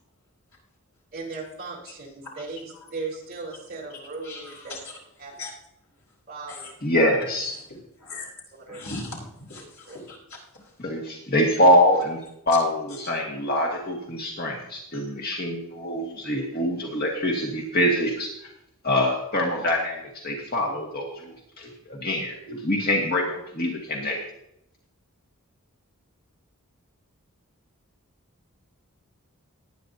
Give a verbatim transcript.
in their functions, they there's still a set of rules that have to follow. Yes. They, they fall and follow the same logical constraints. The machine rules, the rules of electricity, physics, uh, thermodynamics, they follow those rules. Again, if we can't break them, neither can they.